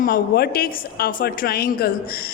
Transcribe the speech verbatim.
a vertex of a triangle